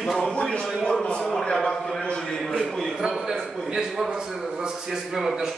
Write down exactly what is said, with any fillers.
Но будешь ли можно саму рябанку не жили? Trebuie să mergi vorba să vă scrie să